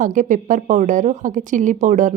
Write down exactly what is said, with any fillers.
ಹಾಗೆ pepper powder ಹಾಗೆ chilli powder